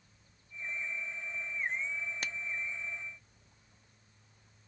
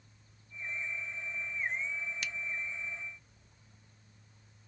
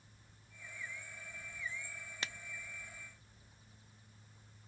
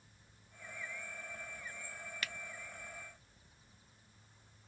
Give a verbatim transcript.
(no speech)